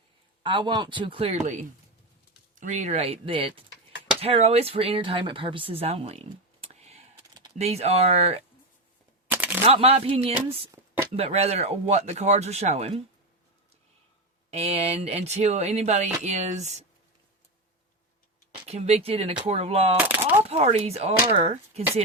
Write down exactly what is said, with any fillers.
I want to clearly reiterate that tarot is for entertainment purposes only. These are not my opinions, but rather what the cards are showing. And until anybody is convicted in a court of law, all parties are considered